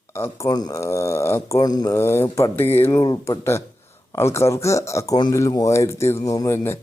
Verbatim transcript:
account account പട്ടികയിൽ ഉൾപ്പെട്ട ആൾക്കാർക്ക് അക്കൗണ്ടിൽ മൂവായിരത്തി ഇരുന്നൂറ് തന്നെ